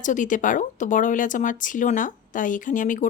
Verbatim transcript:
এলাচও দিতে পারো, তো বড় এলাচ আমার ছিল না, তাই এখানে আমি